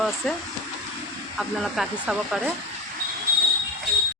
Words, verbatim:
আছে আপোনালোকে আহি চাব পাৰে।